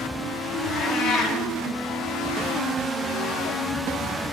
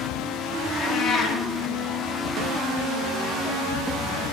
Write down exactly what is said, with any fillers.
(no speech)